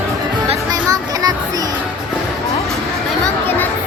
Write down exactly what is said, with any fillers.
But my mom cannot see. Huh? My mom cannot